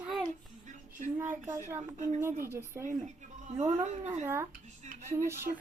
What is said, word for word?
Hayır. Şimdi arkadaşlar bugün ne diyeceğiz söyleyeyim mi? Yorumlara şimdi şifre